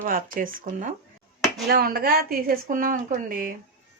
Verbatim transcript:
Wash చేసుకుందాం. ఇలా ఉండగా తీసేసుకున్నాం అనుకోండి